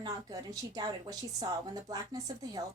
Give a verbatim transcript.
not good, and she doubted what she saw when the blackness of the hill